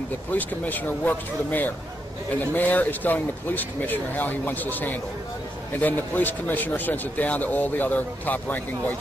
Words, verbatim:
The police commissioner works for the mayor, and the mayor is telling the police commissioner how he wants this handled. And then the police commissioner sends it down to all the other top-ranking white